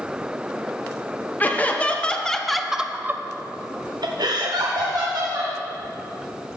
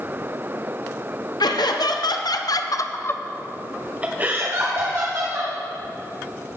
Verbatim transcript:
(no speech)